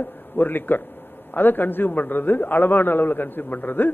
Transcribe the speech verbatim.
ஒரு லிக்கர் அதை கன்சியூம் பண்ணுறது, அளவான அளவில் கன்சியூம் பண்ணுறது